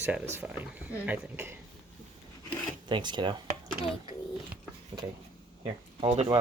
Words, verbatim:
satisfying, mm. I think. Thanks, kiddo. I agree. Okay, here, hold it while